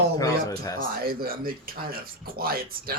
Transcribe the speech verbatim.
all the way up to high, and it kind of quiets down.